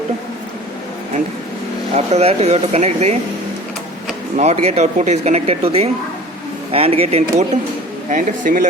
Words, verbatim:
and after that you have to connect the NOT gate. Output is connected to the AND gate input, and similar